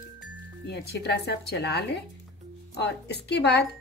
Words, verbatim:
ये अच्छी तरह से आप चला लें और इसके बाद